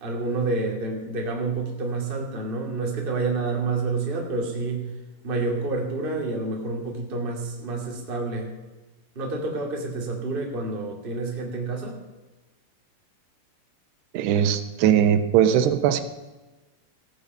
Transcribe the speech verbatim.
alguno de, de, de gama un poquito más alta, ¿no? No es que te vayan a dar más velocidad, pero sí mayor cobertura y a lo mejor un poquito más, más estable. ¿No te ha tocado que se te sature cuando tienes gente en casa? Este, pues eso casi